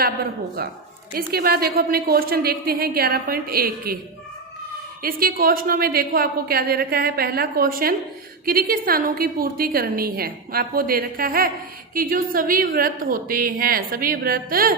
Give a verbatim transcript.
बराबर होगा। इसके बाद देखो अपने क्वेश्चन देखते हैं ग्यारह पॉइंट एक के। इसके क्वेश्चनों में देखो आपको क्या दे रखा है। पहला क्वेश्चन, क्रिक स्थानों की पूर्ति करनी है। आपको दे रखा है कि जो सभी व्रत होते हैं, सभी व्रत